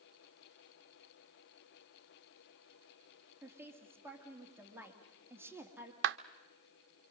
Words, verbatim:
Her face was sparkling with delight, and she had uttered